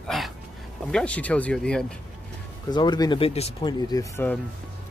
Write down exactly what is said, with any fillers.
I'm glad she tells you at the end, because I would have been a bit disappointed if um,